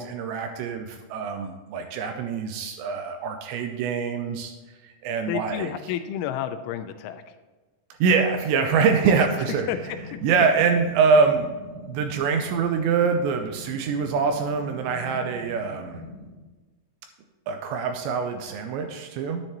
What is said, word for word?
interactive, um, like Japanese uh, arcade games, and They do like they do know how to bring the tech. yeah, yeah, right, yeah, for sure. Yeah, and um, the drinks were really good. The sushi was awesome, and then I had a um, a crab salad sandwich too.